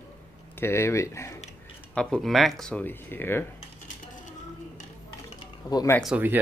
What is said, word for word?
Okay, wait. I'll put Max over here. I'll put Max over here.